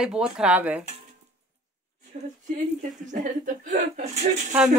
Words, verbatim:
बहुत खराब है। हम